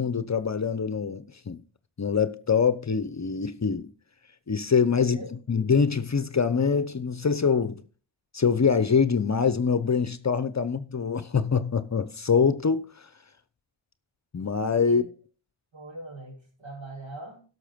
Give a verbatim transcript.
mundo trabalhando no, no laptop e, e, e ser mais independente fisicamente. Não sei se eu, se eu viajei demais, o meu brainstorm está muito solto, mas Olha, Alex, trabalhar